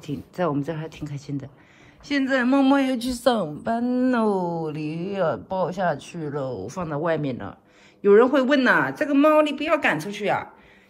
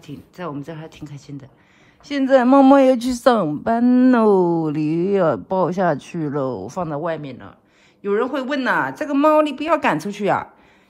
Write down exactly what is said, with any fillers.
挺在我们这还挺开心的。现在默默要去上班喽，梨要抱下去了，我放在外面了。有人会问呐、啊，这个猫你不要赶出去啊？